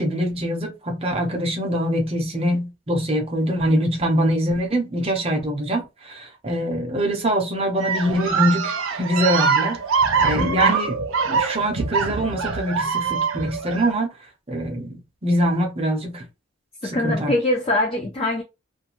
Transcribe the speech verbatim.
dilekçe yazıp hatta arkadaşımın davetiyesini dosyaya koydum. Hani lütfen bana izin verin, nikah şahidi olacağım. Ee, öyle sağ olsunlar bana bir yirmi güncük vize verdiler. Ee, yani şu anki krizler olmasa tabii ki sık sık gitmek isterim ama e, vize almak birazcık Sıkıntı. sıkıntı. Peki sadece İtalya